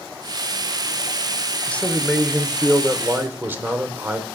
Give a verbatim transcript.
This is an amazing feel that life was not an